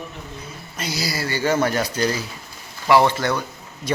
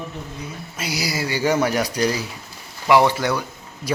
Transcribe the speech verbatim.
हे वेगळं मजा असते रे पावसल्यावर.